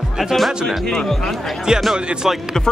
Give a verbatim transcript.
I Imagine that. Huh? Yeah, no, it's like the first